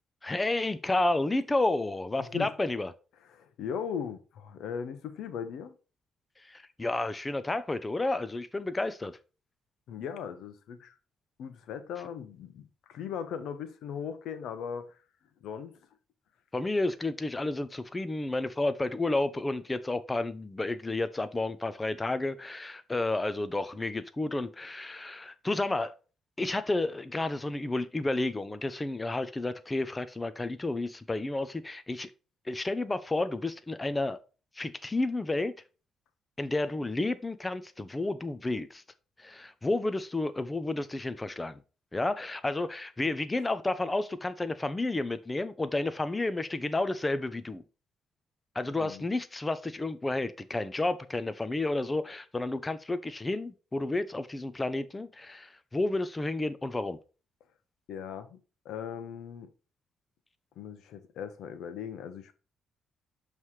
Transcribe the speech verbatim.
Hey Carlito, was geht ab, mein Lieber? Jo, äh, nicht so viel bei dir? Ja, schöner Tag heute, oder? Also ich bin begeistert. Ja, also es ist wirklich gutes Wetter. Klima könnte noch ein bisschen hochgehen, aber sonst. Familie ist glücklich, alle sind zufrieden. Meine Frau hat bald Urlaub und jetzt auch paar, jetzt ab morgen ein paar freie Tage. Äh, also doch, mir geht's gut. Und du sag mal, ich hatte gerade so eine Über Überlegung und deswegen habe ich gesagt, okay, fragst du mal Carlito, wie es bei ihm aussieht. Ich, ich stell dir mal vor, du bist in einer fiktiven Welt, in der du leben kannst, wo du willst. Wo würdest du, wo würdest du dich hin verschlagen? Ja, also wir, wir gehen auch davon aus, du kannst deine Familie mitnehmen und deine Familie möchte genau dasselbe wie du. Also du hast nichts, was dich irgendwo hält, kein Job, keine Familie oder so, sondern du kannst wirklich hin, wo du willst, auf diesem Planeten. Wo würdest du hingehen und warum? Ja, ähm, muss ich jetzt erstmal überlegen. Also ich